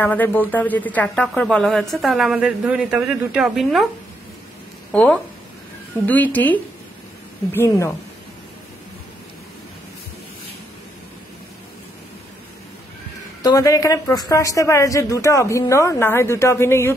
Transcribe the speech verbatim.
আমাদের বলতে হবে যেহেতু চারটা অক্ষর বলা হয়েছে তাহলে আমাদের ধরে নিতে হবে যে দুটি অভিন্ন ও দুইটি ভিন্ন। তোমাদের এখানে প্রশ্ন আসতে পারে যে দুটো অভিন্ন না হয় দুটো অভিন্ন